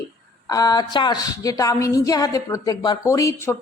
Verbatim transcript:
চাষ, যেটা আমি নিজে হাতে প্রত্যেকবার করি, ছোট